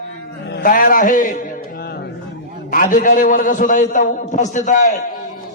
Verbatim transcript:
तयार आहे. अधिकारी वर्ग सुद्धा इथं उपस्थित आहे.